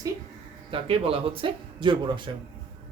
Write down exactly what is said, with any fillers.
তাকে বলা হচ্ছে জৈব রসায়ন।